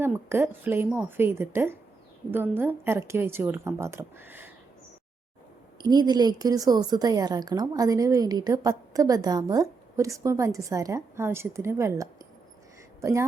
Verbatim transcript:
നമുക്ക് flame off ചെയ്തിട്ട് ഇതൊന്ന് ഇറക്കി വെച്ച് കൊടുക്കാം പാത്രം. ഇനി ഇതിലേക്കൊരു സോസ് തയ്യാറാക്കണം. അതിന് വേണ്ടിയിട്ട് പത്ത് ബദാം, ഒരു സ്പൂൺ പഞ്ചസാര, ആവശ്യത്തിന് വെള്ളം. അപ്പം ഞാൻ